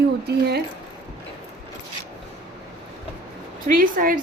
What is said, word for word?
होती है, three side